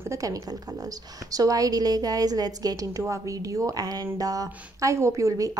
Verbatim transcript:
for the chemical colors. So why delay guys, let's get into our video, and uh, I hope you will be